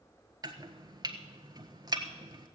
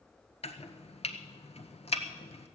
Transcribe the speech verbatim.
(no speech)